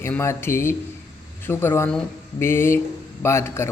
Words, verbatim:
એમાંથી શું કરવાનું, બે બાદ કરવાનું।